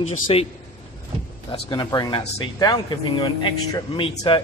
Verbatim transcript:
Passenger seat. That's going to bring that seat down, giving you an extra meter